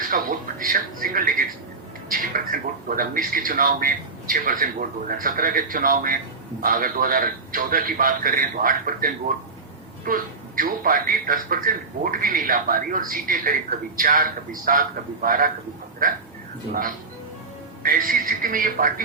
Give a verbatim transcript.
इसका वोट प्रतिशत single digit छह परसेंट वोट दो हजार उन्नीस के चुनाव में, छह परसेंट वोट दो हजार सत्रह के चुनाव में, अगर दो हजार चौदह की बात करें तो आठ परसेंट वोट। तो जो पार्टी दस परसेंट वोट भी नहीं ला पा रही और सीटें करीब कभी चार, कभी सात, कभी बारह, कभी पंद्रह, ऐसी स्थिति में ये पार्टी